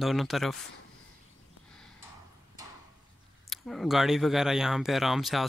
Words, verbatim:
दोनों तरफ गाड़ी वगैरह यहाँ पे आराम से आ